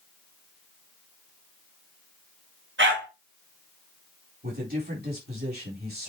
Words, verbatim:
With a different disposition, he